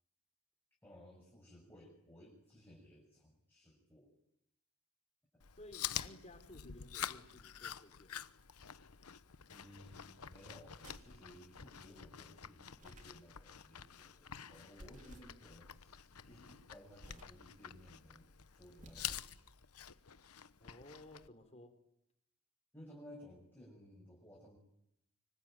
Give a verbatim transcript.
呃，浮世绘我之前也尝试过。所以哪一家素食连锁店是你最推荐的？嗯，没有，其实素食我更是推荐那个，呃，我会推荐可能就是在它总部店面可能做出来的。哦，怎么说？因为他们那种店的话，他们